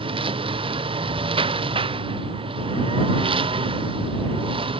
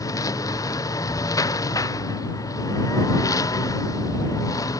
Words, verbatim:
(no speech)